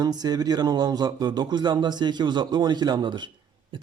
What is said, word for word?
S bir yarının olan uzaklığı dokuz lambda, S iki uzaklığı on iki lambdadır.